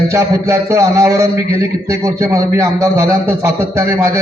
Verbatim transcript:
त्यांच्या पुतळ्याचं अनावरण मी गेली कित्येक वर्ष मी आमदार झाल्यानंतर सातत्याने माझ्या